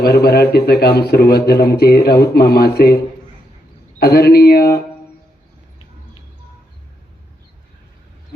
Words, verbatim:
भरभराटीचं काम सुरुवात झालं. आमचे राऊत मामाचे आदरणीय